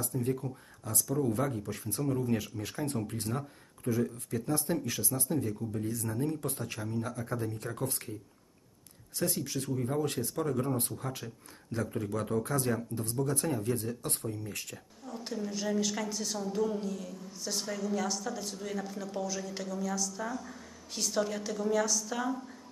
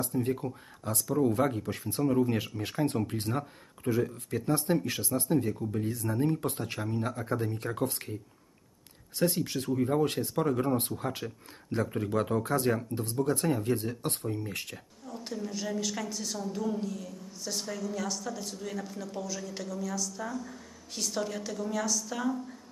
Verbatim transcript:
w szesnastym wieku, a sporo uwagi poświęcono również mieszkańcom Pilzna, którzy w piętnastym i szesnastym wieku byli znanymi postaciami na Akademii Krakowskiej. Sesji przysłuchiwało się spore grono słuchaczy, dla których była to okazja do wzbogacenia wiedzy o swoim mieście. O tym, że mieszkańcy są dumni ze swojego miasta, decyduje na pewno położenie tego miasta, historia tego miasta,